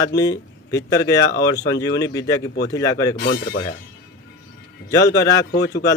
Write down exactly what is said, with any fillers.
आदमी भीतर गया और संजीवनी विद्या की पोथी लाकर एक मंत्र पढ़ा। जल का राख हो चुका